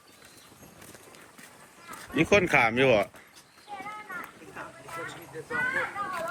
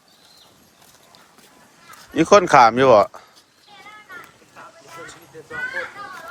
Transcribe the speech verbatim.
มีคนขามอยู่บ่